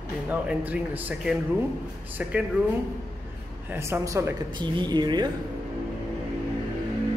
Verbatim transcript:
We're now entering the second room. Second room has some sort of like a T V area.